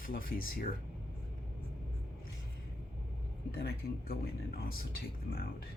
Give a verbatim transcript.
fluffies here. Then I can go in and also take them out.